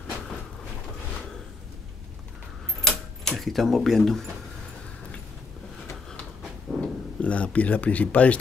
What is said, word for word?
Aquí estamos viendo la pieza principal.